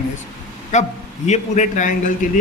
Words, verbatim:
अब ये पूरे ट्रायंगल के लिए